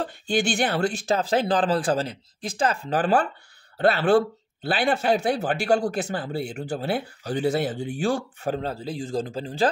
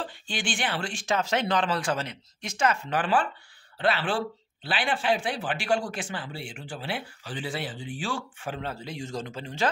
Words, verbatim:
यदि चाहिँ हाम्रो स्टाफ चाहिँ नर्मल छ भने, स्टाफ नर्मल र हाम्रो लाइन अफ साइट चाहिँ भर्टिकलको केसमा हाम्रो हेर्नुहुन्छ भने हजुरले चाहिँ हजुरले यो फर्मुला हजुरले युज गर्नुपर्ने हुन्छ।